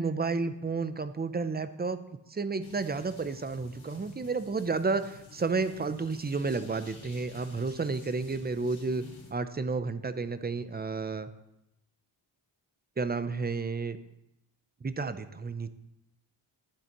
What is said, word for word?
Mobile phone, computer, laptop इससे मैं इतना ज़्यादा परेशान हो चुका हूँ कि मेरा बहुत ज़्यादा समय फ़ालतू की चीज़ों में लगवा देते हैं। आप भरोसा नहीं करेंगे मैं रोज़ आठ से नौ घंटा कहीं न कहीं अ, क्या नाम है बिता देता हूँ इन्हीं